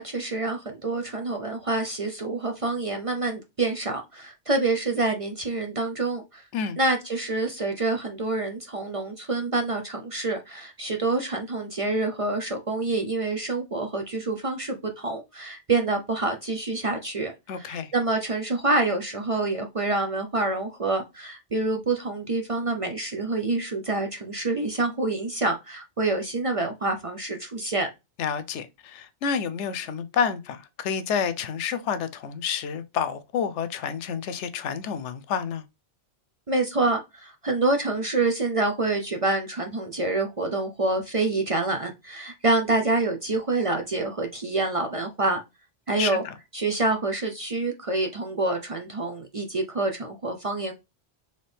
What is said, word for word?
确实让很多传统文化习俗和方言慢慢变少，特别是在年轻人当中。嗯，那其实随着很多人从农村搬到城市，许多传统节日和手工艺因为生活和居住方式不同，变得不好继续下去。OK，那么城市化有时候也会让文化融合，比如不同地方的美食和艺术在城市里相互影响，会有新的文化方式出现。了解。那有没有什么办法可以在城市化的同时保护和传承这些传统文化呢？没错，很多城市现在会举办传统节日活动或非遗展览，让大家有机会了解和体验老文化。还有是的。学校和社区可以通过传统艺伎课程或方言